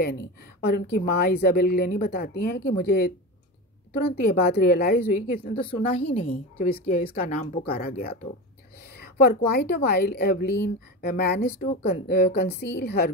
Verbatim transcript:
Glenny. और उनकी माँ इज़ाबेल ग्लेनी बताती हैं कि मुझे तुरंत ये बात रियलाइज़ हुई कि इसने तो सुना ही नहीं जब इसके इसका नाम पुकारा गया तो। For quite a while, Evelyn managed to con- uh, conceal her